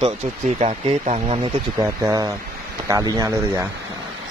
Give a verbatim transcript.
Untuk cuci kaki, tangan itu juga ada kalinya lur ya.